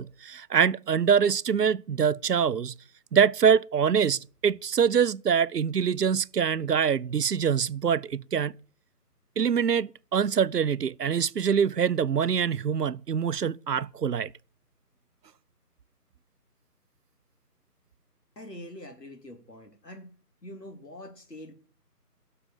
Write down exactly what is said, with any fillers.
and underestimate the chaos that felt honest. It suggests that intelligence can guide decisions, but it can eliminate uncertainty, and especially when the money and human emotion are collide. I really agree with your point. And you know what stayed